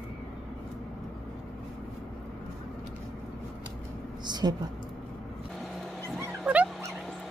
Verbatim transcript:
세 번.